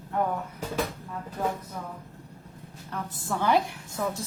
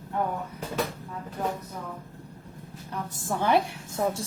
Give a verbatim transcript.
Oh, my dog's uh, outside, so I'll just